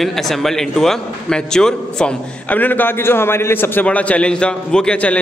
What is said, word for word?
assembled into a mature form। अब इन्होंने कहा कि जो हमारे लिए सबसे बड़ा चैलेंज था वो क्या चैलेंज